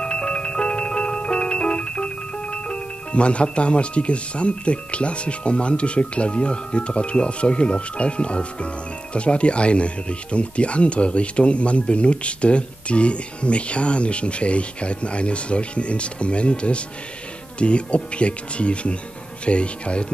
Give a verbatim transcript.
Man hat damals die gesamte klassisch-romantische Klavierliteratur auf solche Lochstreifen aufgenommen. Das war die eine Richtung. Die andere Richtung, man benutzte die mechanischen Fähigkeiten eines solchen Instrumentes, die objektiven Fähigkeiten